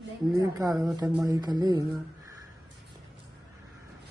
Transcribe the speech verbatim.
ਨਹੀਂ ਘਰ ਉੱਥੇ ਮਾਈ ਇਕੱਲੀ ਨਾ